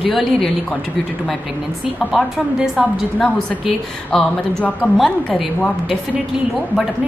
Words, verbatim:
Really really contributed to my pregnancy. Apart from this आप जितना हो सके uh, मतलब जो आपका मन करे वो आप डेफिनेटली लो, बट अपने